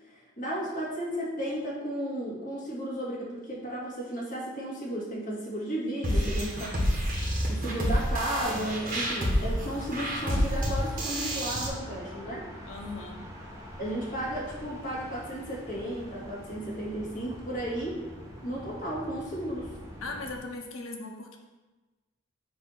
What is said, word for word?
Dá uns quatrocentos e setenta com, com seguros obrigatórios, porque para você financiar você tem um seguro, você tem que fazer seguro de vida, você tem que fazer o seguro da casa, enfim, são os seguros que são obrigatórios que são vinculados ao crédito, né? Uhum. A gente paga, tipo, paga quatrocentos e setenta, quatrocentos e setenta e cinco por aí no total com os seguros. Ah, mas eu também fiquei em Lisboa porque